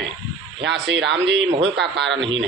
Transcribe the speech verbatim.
यहाँ श्री राम जी मोह का कारण ही नहीं।